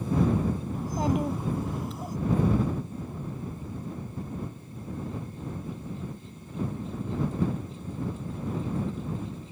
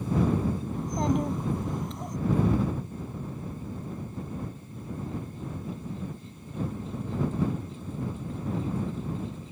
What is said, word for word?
Aduh.